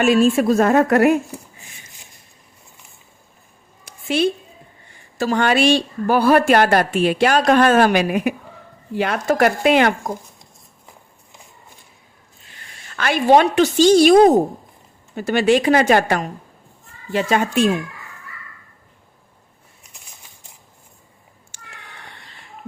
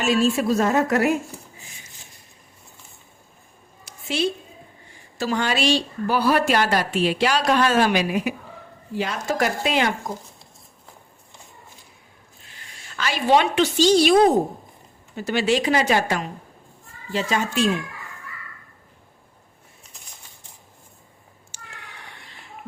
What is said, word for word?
इन्हीं से गुजारा करें। सी तुम्हारी बहुत याद आती है। क्या कहा था मैंने? याद तो करते हैं आपको। I want to C you, मैं तुम्हें देखना चाहता हूँ या चाहती हूँ।